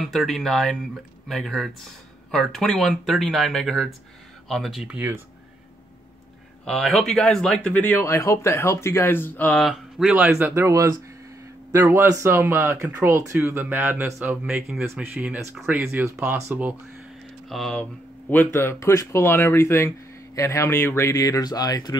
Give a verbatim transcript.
thirty-nine megahertz or twenty-one thirty-nine megahertz on the G P Us. Uh, I hope you guys liked the video. I hope that helped you guys uh, realize that there was there was some uh, control to the madness of making this machine as crazy as possible, um, with the push-pull on everything and how many radiators I threw